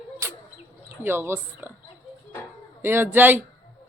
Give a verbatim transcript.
কি অবস্থা। এ যাই